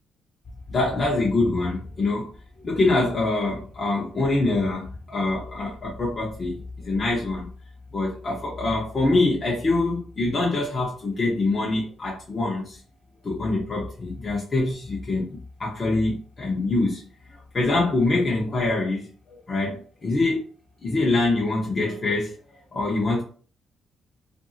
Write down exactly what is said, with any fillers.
That that's a good one. You know, looking at uh, uh owning a, a a a property is a nice one, but uh, for uh, for me, I feel you don't just have to get the money at once to own a property. There are steps you can actually um, use. For example, make an inquiries. Right? Is it is it land you want to get first, or you want